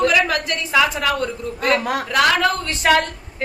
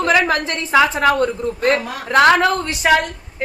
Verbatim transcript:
மஞ்சரி சாசனா ஒரு குரூப், ராணவ் விஷால்